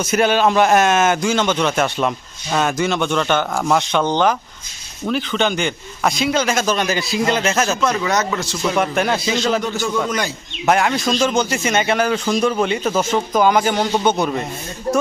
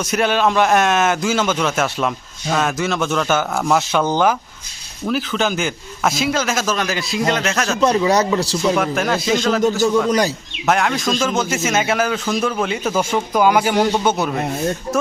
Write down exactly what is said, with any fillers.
সিরিয়ালের আমরা দুই নম্বর জোড়াতে আসলাম। দুই নম্বর জোড়াটা মাশাআল্লাহ অনেক সুটানদের। আর সিঙ্গেল দেখার দরকার, দেখেন সিঙ্গেলে দেখা যাচ্ছে সুপার ঘোড়া, একবারে সুপার, তাই না? সিঙ্গেলে সুপার নাই ভাই, আমি সুন্দর বলতেছি না, কেন সুন্দর বলি তো দর্শক তো আমাকে মন্তব্য করবে। তো